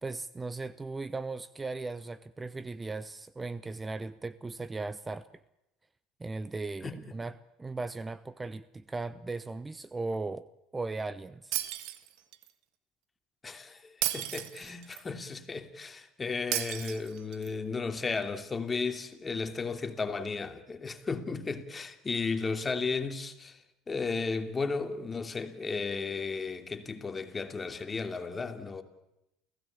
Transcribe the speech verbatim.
Pues no sé, tú digamos, ¿qué harías? O sea, ¿qué preferirías o en qué escenario te gustaría estar? ¿En el de una invasión apocalíptica de zombies o, o de aliens? Pues eh, eh, no lo sé, a los zombies eh, les tengo cierta manía. Y los aliens, eh, bueno, no sé eh, qué tipo de criaturas serían, la verdad. No,